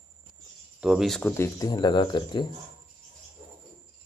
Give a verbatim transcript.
तो अभी इसको देखते हैं लगा करके।